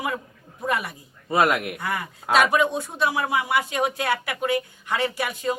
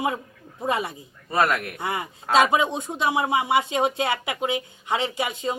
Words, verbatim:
আমার পুরা লাগে পুরা লাগে হ্যাঁ তারপরে ওষুধ আমার মাসে হচ্ছে একটা করে হাড়ের ক্যালসিয়াম